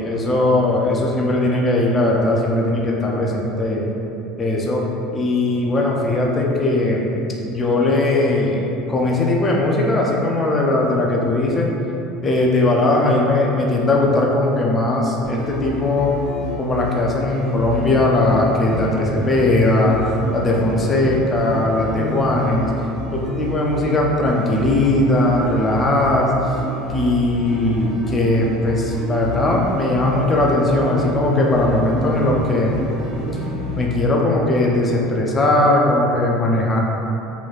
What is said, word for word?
Eso, eso siempre tiene que ir, la verdad, siempre tiene que estar presente eso. Y bueno, fíjate que yo le, con ese tipo de música, así como de la, de la que tú dices, eh, de baladas, ahí me, me tiende a gustar como que más este tipo, como las que hacen en Colombia, las que de Andrés Cepeda, las de Fonseca, las de Juanes, este tipo de música tranquilita, relajadas y que pues la verdad me llama mucho la atención, así como que para momentos en los que me quiero como que desestresar, como que manejar